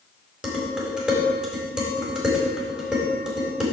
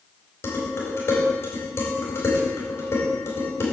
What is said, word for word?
(no speech)